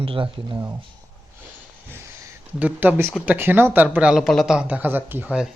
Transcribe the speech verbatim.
রাখি নাও দুধটা বিস্কুটটা খেয়ে নাও, তারপরে আলো পাল্লা দেখা যাক কি হয়।